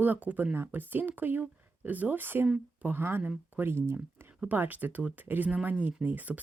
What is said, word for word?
була куплена оцінкою зовсім поганим корінням. Ви бачите, тут різноманітний субстрат.